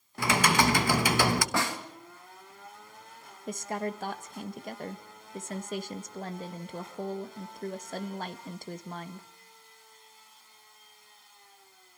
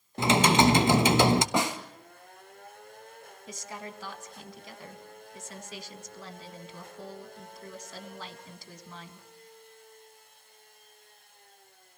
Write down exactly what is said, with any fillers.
His scattered thoughts came together, his sensations blended into a whole and threw a sudden light into his mind.